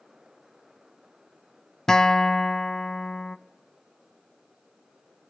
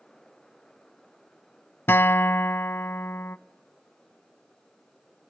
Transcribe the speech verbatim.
(no speech)